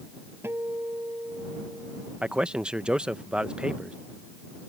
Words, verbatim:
I questioned Sir Joseph about his papers.